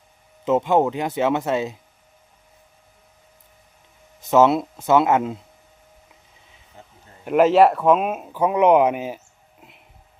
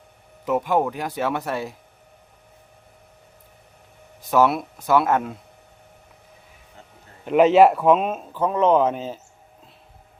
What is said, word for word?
ตัวเผาที่เราเสียมาใส่สองสองอันระยะของของล้อนี่